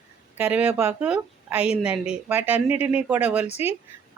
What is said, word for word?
కరివేపాకు అయిందండి. వాటన్నిటినీ కూడా ఒలిచి